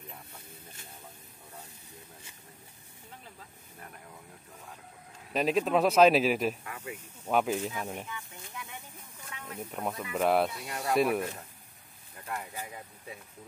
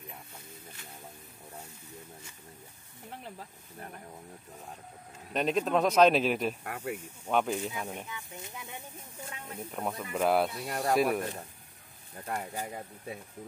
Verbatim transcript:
Ya, panginnya nyawang orang dia main seneng ya. Seneng lah, Mbak. Seneng lah orangnya keluar potong. Nah, ini termasuk sain gini deh. Apik iki. Apik iki anune. Ini termasuk berhasil. Ya kae kae kae